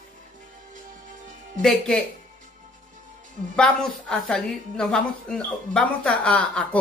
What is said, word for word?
de que vamos a salir, nos vamos, vamos a, a, a